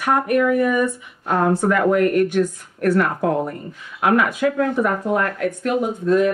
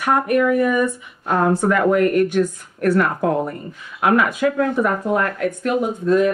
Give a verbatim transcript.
top areas, um, so that way it just is not falling. I'm not tripping because I feel like it still looks good.